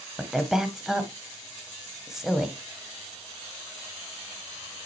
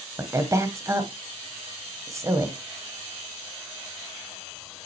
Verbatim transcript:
put their backs up. Silly.